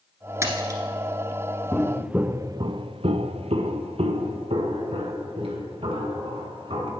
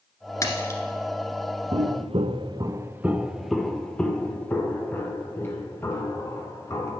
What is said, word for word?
(no speech)